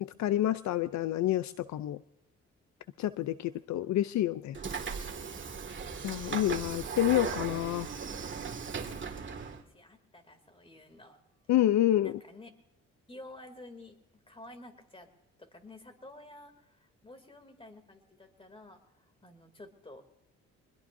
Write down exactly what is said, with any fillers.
見つかりましたみたいなニュースとかもキャッチアップできると嬉しいよね。いや、いいな、行ってみようかな。あったらそういうの。うんうなんん。かね、気負わずに買わなくちゃとかね、里親募集みたいな感じだったら、あの、ちょっと